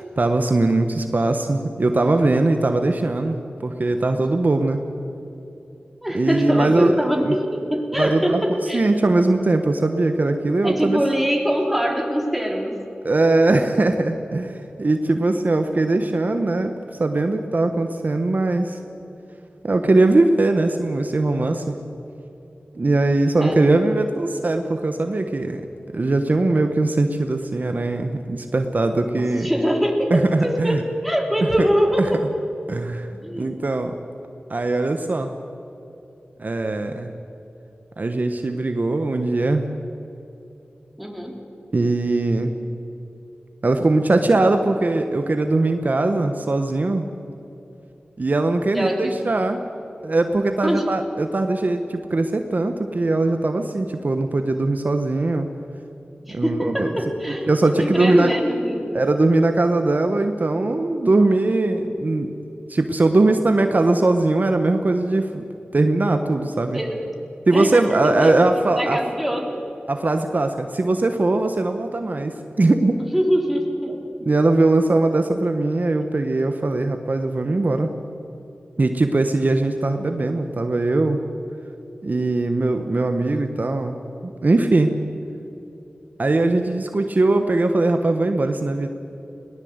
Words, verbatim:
Tava assumindo muito espaço. Eu tava vendo e tava deixando, porque tava todo bobo, né? E, mas Tava, tava... eu, mas eu tava consciente ao mesmo tempo. Eu sabia que era aquilo e É eu tipo, também. li e concordo com os termos. É... E tipo assim, eu fiquei deixando, né? Sabendo o que tava acontecendo, mas eu queria viver, né? Esse, esse romance. E aí só não queria viver tão sério, porque eu sabia que eu já tinha um meio que um sentido assim, né? Despertado que. Muito bom. Então, aí olha só. É, a gente brigou um dia Uhum. e ela ficou muito chateada porque eu queria dormir em casa sozinho e ela não E queria ela quis. deixar. É porque tá, já tá, eu tava deixei tipo crescer tanto que ela já tava assim, tipo, eu não podia dormir sozinho. Eu, eu só tinha Se que dormir na, prevendo. era dormir na casa dela, ou então dormir. hum, Tipo, se eu dormisse na minha casa sozinho, era a mesma coisa de terminar tudo, sabe? Se você. A, a, a fa- Na casa de outro. a- a frase clássica: se você for, você não volta mais. E ela veio lançar uma dessa pra mim, aí eu peguei e eu falei: rapaz, eu vou me embora. E tipo, esse dia a gente tava bebendo, tava eu e meu, meu amigo e tal. Enfim. Aí a gente discutiu, eu peguei e falei: rapaz, vou embora, esse navio